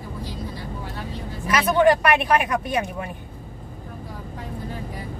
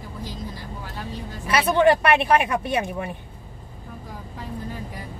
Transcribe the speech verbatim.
เห็นนะเพราะว่าเรามีโทรศัพท์ถ้าสมมติเออไปนี่เขาให้เขาไปเยี่ยมอยู่บ่นี่เราก็ไปเมื่อนั้นก็